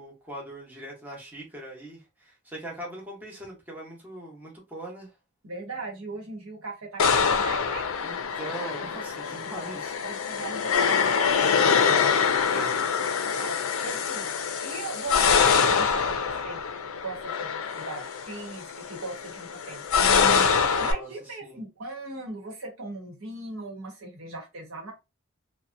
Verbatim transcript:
o coador direto na xícara aí. Só que acaba não compensando, porque vai muito, muito pó, né? Verdade, hoje em dia o café tá... Então, nossa, que faz isso? Que gosta de um café. Mas de vez em quando você toma um vinho ou uma cerveja artesanal.